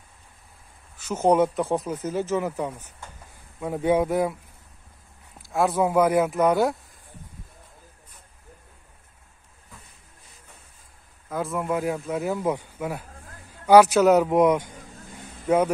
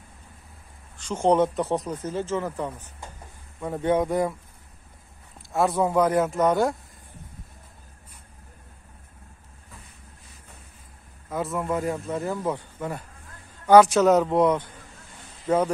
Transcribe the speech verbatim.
Shu holatda xohlasanglar jo'natamiz. Mana bu yoqda ham arzon variantlari. Arzon variantlari ham bor. Mana archalar bor. Bu yoqda